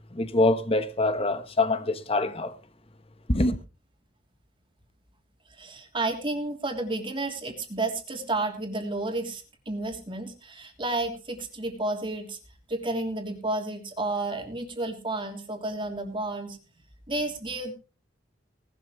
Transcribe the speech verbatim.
which works best for uh, someone just starting out? I think for the beginners, it's best to start with the low risk investments like fixed deposits, recurring the deposits, or mutual funds focused on the bonds. These give